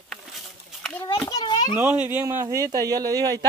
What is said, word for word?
No, si bien más así, yo le dije ahí está.